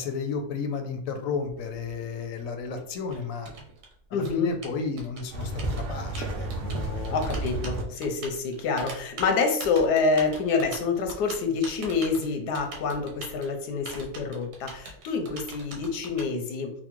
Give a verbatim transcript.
essere io prima di interrompere la relazione, ma alla fine poi non ne sono stato capace. Ecco. Ho capito, sì sì sì, chiaro. Ma adesso, eh, quindi vabbè, sono trascorsi dieci mesi da quando questa relazione si è interrotta. Tu in questi dieci mesi